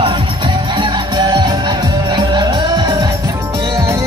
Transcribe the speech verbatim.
(no speech)